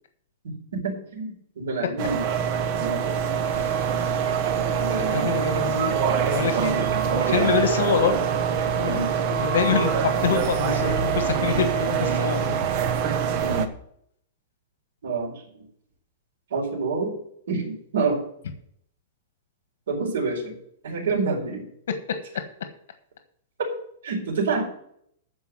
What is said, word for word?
Keren banget semua loh. Vengono fatte due foto, questa qui vedi. No. Falso nuovo? No. Dopo si vede. È una gran bella. Tutte là.